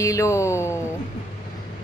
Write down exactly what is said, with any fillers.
Kilo